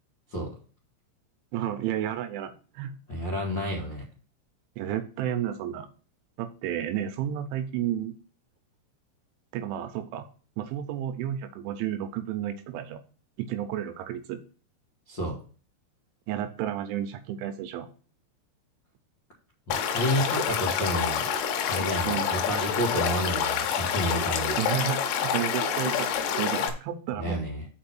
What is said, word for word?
そうん、いや、やらん、やらん。う。やらないよね。いや、絶対やんない、そんな。だってね、そんな大金、てかまあ、そうか。まあ、そもそもよんひゃくごじゅうろくぶんのいちとかでしょ。生き残れる確率。そいや、だったら真面目に借金返すでしょ。う。まあ、仮に勝ったとしても、あれじゃん。また行こうとは思わないから、借金やるために。それ絶対勝ったらもう、だよね。